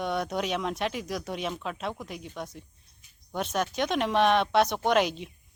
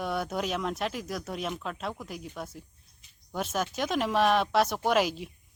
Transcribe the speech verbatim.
ધોરિયામાં છાંટી દો, ધોરિયામાં ખડ ઠાવકું થઈ ગયું. પાછું વરસાદ થયો હતો ને એમાં પાછો કોરાઈ ગયું.